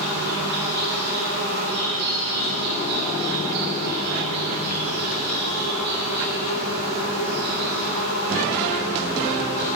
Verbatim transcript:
(no speech)